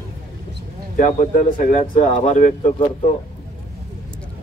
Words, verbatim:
त्याबद्दल सगळ्यांचं आभार व्यक्त करतो.